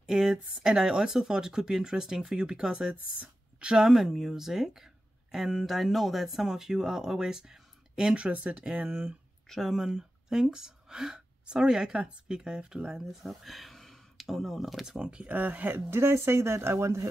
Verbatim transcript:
It's, and I also thought it could be interesting for you because it's German music. And I know that some of you are always interested in German things. Sorry, I can't speak. I have to line this up. Oh, no, no, it's wonky. Uh, did I say that I want